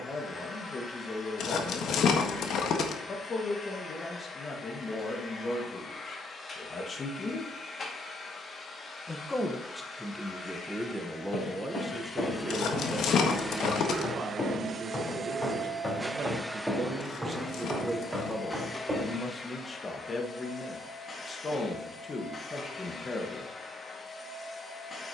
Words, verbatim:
which is a little bit. Hopefully we can realize nothing more in your groups. Without speaking, the goals, continued Richard in a low voice, is to be we must need stop every minute. Stones, too, touched him terribly.